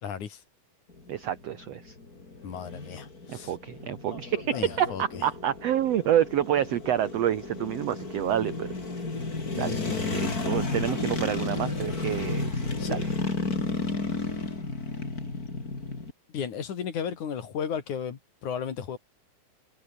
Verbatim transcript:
La nariz. Exacto, eso es. Madre mía. Enfoque, enfoque. Ay, enfoque. No, es que no podía decir cara, tú lo dijiste tú mismo, así que vale, pero... Dale. Todos tenemos que comprar alguna más, pero que sale. Bien, eso tiene que ver con el juego al que probablemente juego.